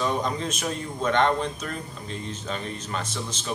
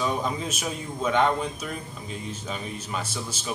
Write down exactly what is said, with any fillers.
So I'm going to show you what I went through. I'm going to use I'm going to use my oscilloscope